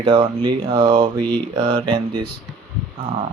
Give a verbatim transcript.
only uh, we uh, rent this. Uh,